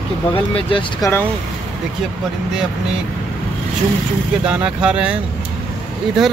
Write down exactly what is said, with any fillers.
के बगल में जस्ट खड़ा हूँ। देखिए परिंदे अपने चुम चुम के दाना खा रहे हैं। इधर